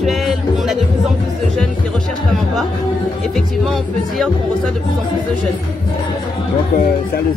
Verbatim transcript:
actuelle, où on a de plus en plus de jeunes qui recherchent un emploi, effectivement, on peut dire qu'on reçoit de plus en plus de jeunes. Donc, euh, ça